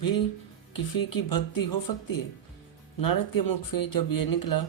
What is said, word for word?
भी किसी की भक्ति हो सकती है। नारद के मुख से जब ये निकला